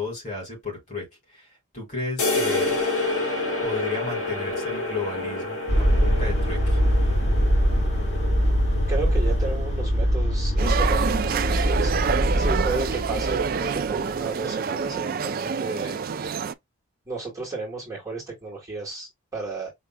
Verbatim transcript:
todo se hace por trueque. ¿Tú crees que podría mantenerse el globalismo a punta de trueque? Creo que ya tenemos los métodos. Es puede que pase unas dos semanas. Nosotros tenemos mejores tecnologías para